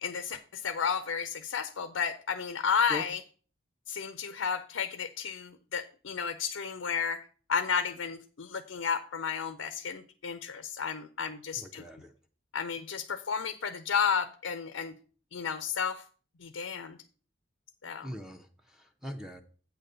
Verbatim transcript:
in the sense that we're all very successful. But I mean, Yeah. I seem to have taken it to the, you know, extreme where I'm not even looking out for my own best in- interests. I'm I'm just do Looking at it. I mean, just performing for the job and and you know, self be damned. So Yeah. I got it.